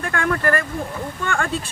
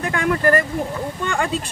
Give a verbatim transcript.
काय म्हटलेलं आहे, उप अधीक्षक